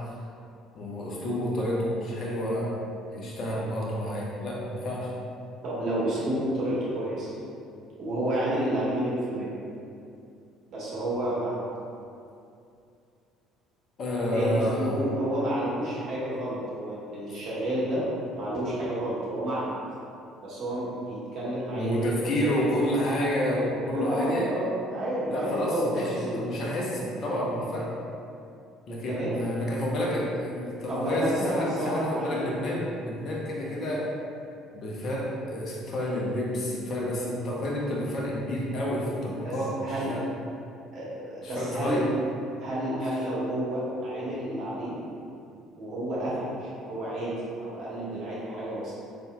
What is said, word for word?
واسلوبه وطريقته مش حلوه تشتغل برضه معاه، لا ما ينفعش. طب لو اسلوبه وطريقته كويسه وهو يعادل اللي عليه مليون في المية، بس هو ما هي اسلوبه، آه هو ما عليهوش حاجه غلط، هو الشغال ده ما عليهوش حاجه غلط، هو معهد، بس هو بيتكلم عادي وتفكيره وبيهزر وكل وبيضحك. حاجه وكله عادي. اه اه عادي لا عادي خلاص هو ماشي، مش ه- مش هحس طبعا بالفرق. لكن كمان. لكن خد بالك ال- ال- طب وهي انا انا ساعات ساعات خد بالك ساعات بتبان بتبان كده كده بفرق ستايل اللبس، فرق، بس الطبقية دي بتبقى فرق كبير قوي في الطبقات، بس مش هل فرق، مش فرق بس هل صغير. هل هل لو هو عامل اللي عليه وهو افريج، هو عادي او اقل من العادي بحاجه بسيطه،